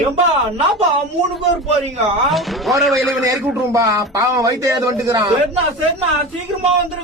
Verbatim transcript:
ஏம்பா என்னப்பா மூணு பேர் போறீங்க? போற வயல இவனை இறக்கி விட்டுரும்பா, பாவம் வயிற்று வந்துக்கிறான். சரிண்ணா சரிண்ணா சீக்கிரமா வந்துரு.